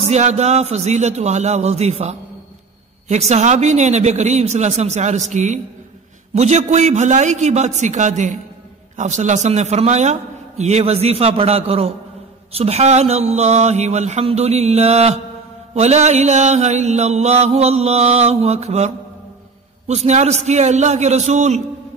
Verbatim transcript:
ज्यादा फजीलत वाला वजीफा। एक सहाबी ने नबी करीम सल्लल्लाहु अलैहि वसल्लम से अर्ज की, मुझे कोई भलाई की बात सिखा दे। आप सल्लल्लाहु अलैहि वसल्लम ने फरमाया, ये वजीफा पढ़ा करो, सुब्हानल्लाहि वल्हम्दुलिल्लाह वला इलाहा इल्लल्लाहु अल्लाहु अकबर। उसने अर्ज किया, अल्लाह के रसूल